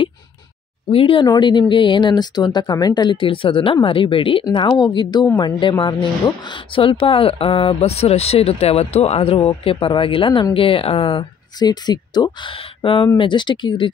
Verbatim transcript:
Video ನೋಡಿ ನಿಮಗೆ ಏನು ಅನ್ನಿಸ್ತು ಅಂತ ಕಮೆಂಟಲ್ಲಿ ತಿಳಿಸೋದನ್ನು ಮರಿಬೇಡಿ. ನಾವು ಹೋಗಿದ್ದು ಮಂಡೇ ಮಾರ್ನಿಂಗು, ಸ್ವಲ್ಪ ಬಸ್ಸು ರಶ್ ಇರುತ್ತೆ ಅವತ್ತು, ಆದರೂ ಓಕೆ ಪರವಾಗಿಲ್ಲ, ನಮಗೆ ಸೀಟ್ ಸಿಕ್ತು. ಮೆಜೆಸ್ಟಿಕ್ಕಿಗೆ ರೀಚ್